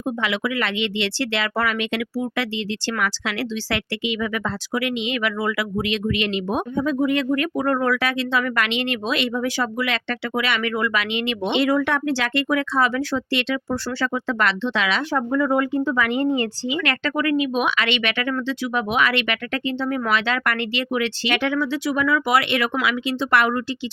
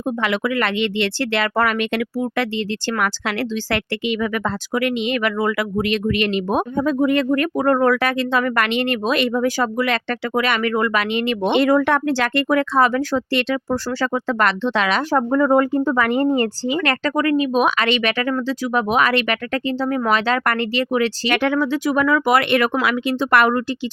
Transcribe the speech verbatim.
খুব ভালো করে লাগিয়ে দিয়েছি। দেওয়ার পর আমি এখানে পুরটা দিয়ে দিচ্ছি মাঝখানে, দুই সাইড থেকে এইভাবে ভাঁজ করে নিয়ে এবার রোলটা ঘুরিয়ে ঘুরিয়ে নিব। এভাবে ঘুরিয়ে ঘুরিয়ে পুরো রোলটা কিন্তু আমি বানিয়ে নিব। এইভাবে সবগুলো একটা একটা করে আমি রোল বানিয়ে নিব। এই রোলটা আপনি যাকেই করে খাওয়াবেন সত্যি এটার প্রশংসা করতে বাধ্য তারা। সবগুলো রোল কিন্তু বানিয়ে নিয়েছি, একটা করে নিব আর এই ব্যাটারের মধ্যে চুবাবো। আর এই ব্যাটারটা কিন্তু আমি ময়দা আর পানি দিয়ে করেছি। ব্যাটারের মধ্যে চুবানোর পর এরকম আমি কিন্তু পাউরুটি